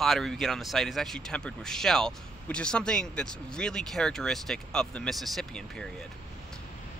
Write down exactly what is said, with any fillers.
pottery we get on the site is actually tempered with shell, which is something that's really characteristic of the Mississippian period.